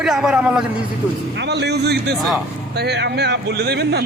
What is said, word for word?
আবার আমার লাগে নিয়োজিত হয়েছে আমার নিয়োজিত হয়েছে তাই আমি বলে দেবেন না